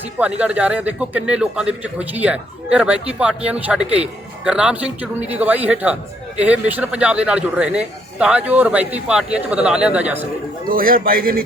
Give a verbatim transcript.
ਅਸੀਂ ਭਾਨੀਗੜ੍ਹ ਜਾ ਰਹੇ ਹਾਂ। ਦੇਖੋ ਕਿੰਨੇ ਲੋਕਾਂ ਦੇ ਵਿੱਚ ਖੁਸ਼ੀ ਹੈ। ਇਹ ਰਵਾਇਤੀ ਪਾਰਟੀਆਂ ਨੂੰ ਛੱਡ ਕੇ ਗੁਰਨਾਮ ਸਿੰਘ ਚੜੂਨੀ ਦੀ ਅਗਵਾਈ ਹੇਠ ਇਹ ਮਿਸ਼ਨ ਪੰਜਾਬ ਦੇ ਨਾਲ ਜੁੜ ਰਹੇ ਨੇ ਤਾਂ ਜੋ ਰਵਾਇਤੀ ਪਾਰਟੀਆਂ 'ਚ ਬਦਲਾਅ ਲਿਆਂਦਾ ਜਾ ਸਕੇ। ਦੋ ਹਜ਼ਾਰ ਬਾਈ ਦੇ